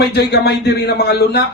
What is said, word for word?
May jay gamay diri na mga luna.